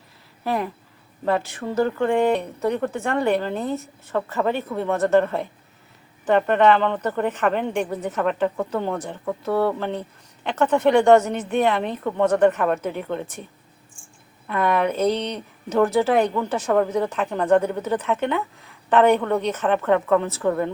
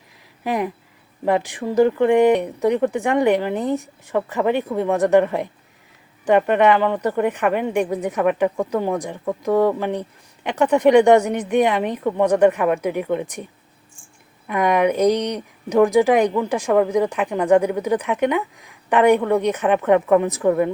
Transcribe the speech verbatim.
হ্যাঁ, বাট সুন্দর করে তৈরি করতে জানলে মানে সব খাবারই খুবই মজাদার হয়। তো আপনারা আমার মতো করে খাবেন, দেখবেন যে খাবারটা কত মজার, কত মানে এক কথা ফেলে দেওয়া জিনিস দিয়ে আমি খুব মজাদার খাবার তৈরি করেছি। আর এই ধৈর্যটা, এই গুণটা সবার ভিতরে থাকে না, যাদের ভিতরে থাকে না তারাই হলো গিয়ে খারাপ খারাপ কমেন্টস করবেন।